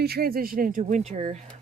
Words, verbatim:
We transition into winter,